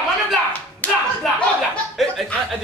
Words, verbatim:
Blah, blah, blah, blah.